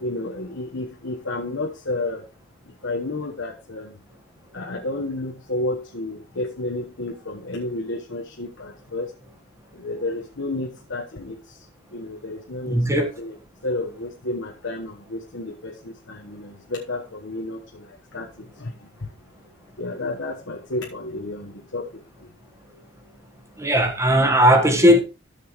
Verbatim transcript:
You know, i- if if I'm not, uh, if I know that uh, I I don't look forward to getting anything from any relationship at first, there, there is no need starting it. You know, there is no need Okay. starting it. Instead of wasting my time and wasting the person's time, you know, it's better for me not to like start it. Yeah, that, that's my take on the on the topic. Yeah, uh, I appreciate